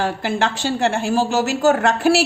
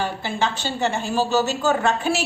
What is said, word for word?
conduction करना, haemoglobin को रखने